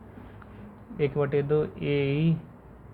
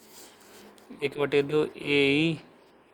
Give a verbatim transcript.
एक बटे दो ए ई